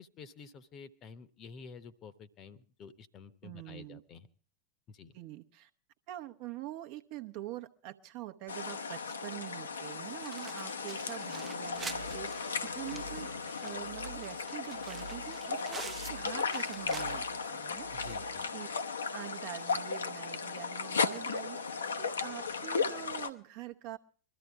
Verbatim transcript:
Specially सबसे time यही है जो परफेक्ट टाइम जो इस टाइम पे बनाए हुँ, जाते हैं। जी। जी। अच्छा वो एक दौर अच्छा होता है जब आप बचपन में होते हो, है ना? मतलब आपके सब भाई-बहन होते हो, घर में कोई अ, मतलब रेसिपी जब बनती है उसका एक त्योहार जैसा माहौल होता है, है ना? जी, जी। कि आज दादी ने ये बनाएगी, आज मम्मी ये बनाएगी। तो आपके जो घर का